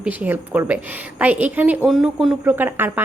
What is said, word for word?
বেশি হেল্প করবে। তাই এখানে অন্য কোনো প্রকার আর